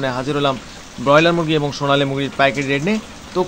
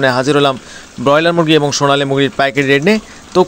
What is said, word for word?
হাজির হলাম ব্রয়লার মুরগি এবং সোনালী মুরগির পাইকারি রেট নিয়ে। তো